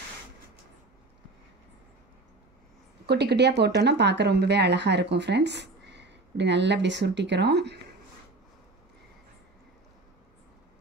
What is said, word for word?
குட்டி குட்டியாக போட்டோன்னா பார்க்க ரொம்பவே அழகாக இருக்கும் ஃப்ரெண்ட்ஸ். இப்படி நல்லா இப்படி சுருட்டிக்கிறோம்.